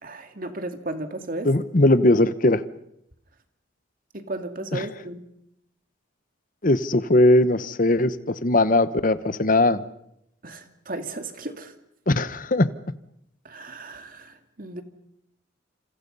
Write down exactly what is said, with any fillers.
Ay, no, pero ¿cuándo pasó esto? Me lo envió Cerquera. ¿Y cuándo pasó esto? Esto fue, no sé, esta semana, o sea, fue hace nada. Paisas Club. No.